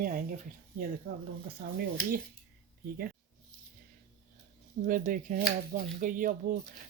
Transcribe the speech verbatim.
आएंगे फिर। ये देखो आप लोगों के सामने हो रही है, ठीक है। वे देखें अब बन गई। अब